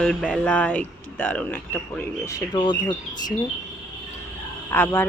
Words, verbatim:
বেলায় কি দারুণ একটা পরিবেশ, রোদ হচ্ছে আবার